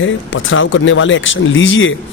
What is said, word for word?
पथराव करने वाले एक्शन लीजिए।